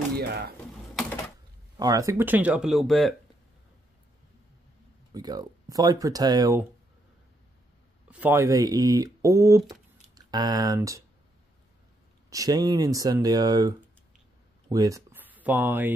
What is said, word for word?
Yeah. All right, I think we'll change it up a little bit. We go Viper tail, five eighty orb, and chain incendio with five